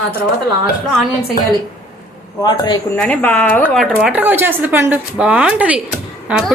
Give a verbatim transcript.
ఆ తర్వాత లాస్ట్లో ఆనియన్స్ వేయాలి. వాటర్ వేయకుండానే బాగా వాటర్ వాటర్గా వచ్చేస్తుంది పండు, బాగుంటుంది. అప్పుడు